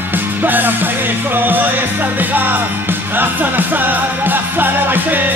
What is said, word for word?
Beraz egiko ez aldiga, atzan azar, azar eraikin.